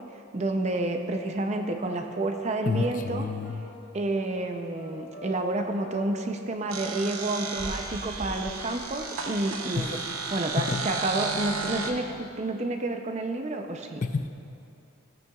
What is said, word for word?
donde precisamente con la fuerza del viento Okay. em, elabora como todo un sistema de riego automático para los campos y, y, bueno, se acabó. ¿No, no tiene, no tiene que ver con el libro o sí?